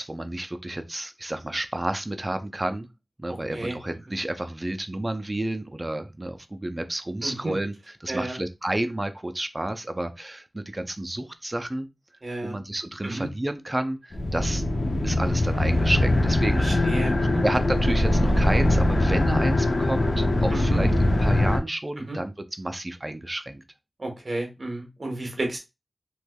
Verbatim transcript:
wo man nicht wirklich jetzt, ich sage mal, Spaß mit haben kann, ne, weil er wird Okay, auch jetzt nicht einfach wild Nummern wählen oder, ne, auf Google Maps mhm. rumscrollen. Das Ja, macht ja. vielleicht einmal kurz Spaß, aber, ne, die ganzen Suchtsachen, Ja, wo ja. man sich so drin Mhm. verlieren kann, das ist alles dann eingeschränkt. Deswegen, Verstehe. er hat natürlich jetzt noch keins, aber wenn er eins bekommt, auch vielleicht in 'n paar Jahren schon, Mhm. dann wird's massiv eingeschränkt. Okay, mhm. Und wie flex